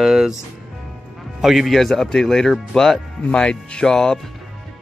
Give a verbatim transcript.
I'll give you guys an update later, but my job